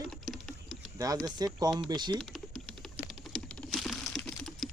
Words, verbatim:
দেখা যাচ্ছে কম বেশি